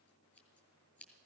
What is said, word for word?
(no speech)